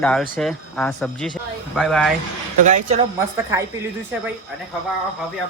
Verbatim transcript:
દાળ છે, આ સબ્જી છે. Bye bye. તો ગાઈસ ચલો મસ્ત ખાઈ પી લીધું છે ભાઈ, અને હવે હવે